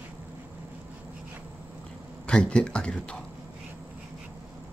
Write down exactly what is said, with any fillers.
書いてあげると